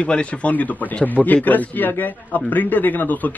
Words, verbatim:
वाले शिफॉन के दुपट्टे क्रश किया गया। अब प्रिंट देखना दोस्तों